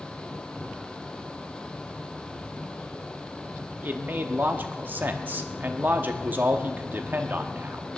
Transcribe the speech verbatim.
It made logical sense, and logic was all he could depend on now.